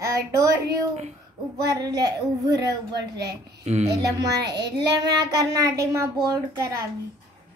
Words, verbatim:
door ऊपर ऊपर ऊपर रहे એટલે એટલે મેં કર્ણાટીમાં બોર્ડ કરાવી